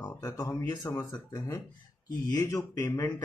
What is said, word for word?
होता है। तो हम ये समझ सकते हैं कि ये जो पेमेंट